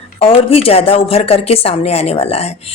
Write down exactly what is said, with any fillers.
और भी ज़्यादा उभर करके सामने आने वाला है।